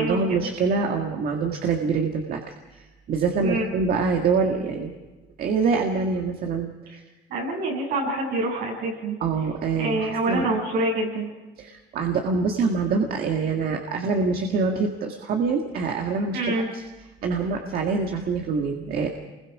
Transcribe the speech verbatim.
عندهم مشكله او ما عندهم مشكله كبيره جدا في الاكل، بالذات لما تكون امم بقى دول يعني إيه زي المانيا مثلا. المانيا دي صعب حد يروحها اساسا. اه آه، إيه، اولا بحس عنصريه جدا. عندهم، بصي هم عندهم يعني انا اغلب المشاكل اللي واجهت صحابي يعني آه، اغلبها مشاكل امم اكل. انا هم فعليا مش عارفين ياكلوا منين. آه،